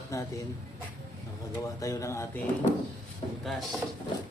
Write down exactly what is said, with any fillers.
natin, nakagawa tayo ng ating butas.